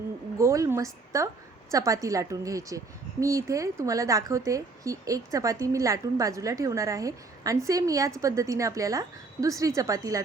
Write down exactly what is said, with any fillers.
गोल मस्त चपाती लाटून घ्यायची. मी इथे तुम्हाला दाखवते ही एक चपाती मी लाटून बाजूला ठेवणार आहे आणि सेम याच पद्धतीने आपल्याला दुसरी चपाती लाटून